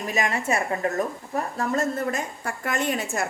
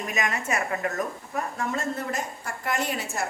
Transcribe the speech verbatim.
ടൈമിലാണ് ചേർക്കേണ്ടുള്ളൂ. അപ്പോൾ നമ്മൾ ഇന്നിവിടെ തക്കാളിയാണ് ചേർക്കുന്നത്.